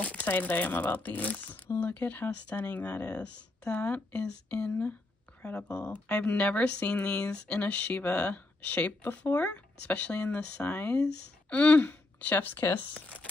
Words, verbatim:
excited I am about these. Look at how stunning that is. That is incredible. I've never seen these in a Shiva shape before, especially in this size. Mm, chef's kiss.